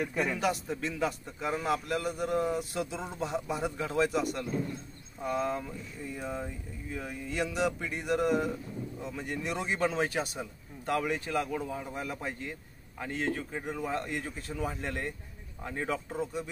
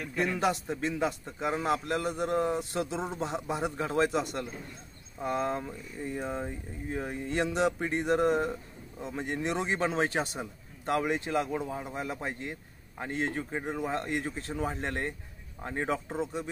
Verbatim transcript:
बिनधास्त बिनधास्त कारण आपल्याला जर सदृढ भारत घडवायचा असेल, यंग पिढी जर म्हणजे निरोगी बनवायची असेल तर आवळ्याची लागवड वाढवायला पाहिजे. आणि एज्युकेटेड एज्युकेशन वाढलेलं आहे आणि डॉक्टर लोक